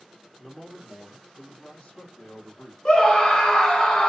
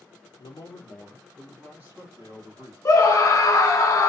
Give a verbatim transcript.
The moment born, it was run swiftly over brief.